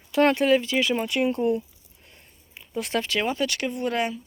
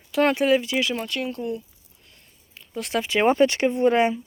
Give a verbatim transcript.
To na tyle w dzisiejszym odcinku. Zostawcie łapeczkę w górę,